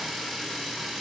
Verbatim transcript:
(no speech)